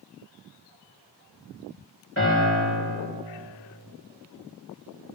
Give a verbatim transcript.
(no speech)